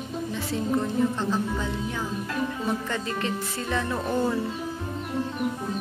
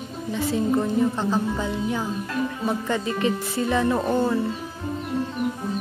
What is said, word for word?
na Singgonyo kakambal niya. Magkadikit sila noon.